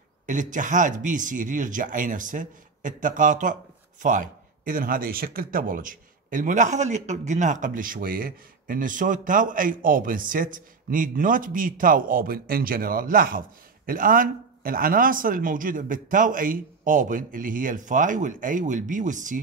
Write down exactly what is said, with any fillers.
الاتحاد بي يصير يرجع أي نفسه التقاطع فاي، إذن هذا يشكل توبولوجي. الملاحظة اللي قلناها قبل شوية إن so tau A open set need not be tau open in general. لاحظ الآن العناصر الموجودة بالتاو A open اللي هي الفاي والA والB والC